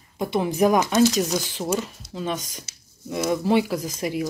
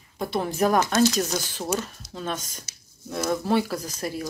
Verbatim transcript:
Потом взяла антизассор. У нас мойка засорила.